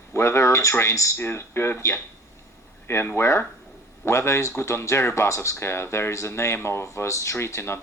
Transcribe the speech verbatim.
Weather it rains. is good yeah. in where? Weather is good on Deribasovskaya. There is a name of a street in